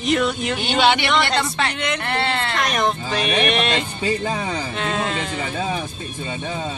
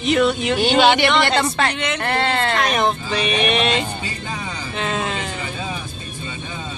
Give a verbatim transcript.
You you you are not experienced in this kind of way. Speed lah. Speed Surada, speed Surada.